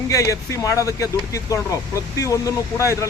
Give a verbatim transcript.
ಹಿಂಗೆ F C ಮಾಡೋದಕ್ಕೆ ದುಡ್ಡು ಕಿತ್ಕೊಂಡ್ರು. ಪ್ರತಿ ಒಂದನ್ನು ಕೂಡ ಇದ್ರಲ್ಲಿ